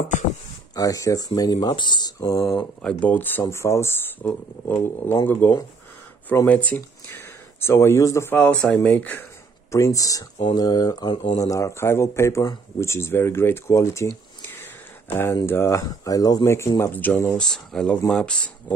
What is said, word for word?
I have many maps. Uh, I bought some files long ago from Etsy. So I use the files, I make prints on, a, on an archival paper, which is very great quality. And uh, I love making map journals, I love maps.